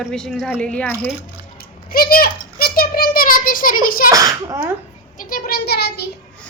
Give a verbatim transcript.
Servicing झालेली आहे. किती कितीपर्यंत राहते सर्व्हिस? कितीपर्यंत राहते?